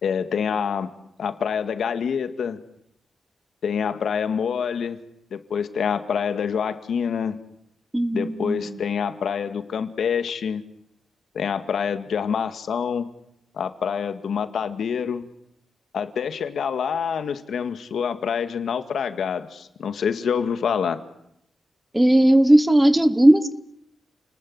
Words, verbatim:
É, tem a, a Praia da Galheta, tem a Praia Mole, depois tem a Praia da Joaquina, uhum. depois tem a Praia do Campeche, tem a Praia de Armação, a Praia do Matadeiro, até chegar lá no extremo sul, a Praia de Naufragados. Não sei se já ouviu falar. É, eu ouvi falar de algumas,